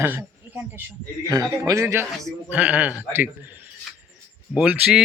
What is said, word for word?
হ্যাঁ ওইদিকে যা হ্যাঁ হ্যাঁ ঠিক বলছি।